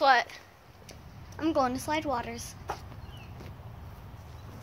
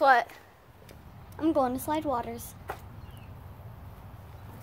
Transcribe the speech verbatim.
What? I'm going to Slide Waters.